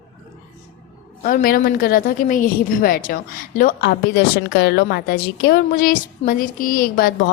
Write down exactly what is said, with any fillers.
और मेरा मन कर रहा था कि मैं यहीं पे बैठ जाऊँ। लो आप भी दर्शन कर लो माता जी के। और मुझे इस मंदिर की एक बात बहुत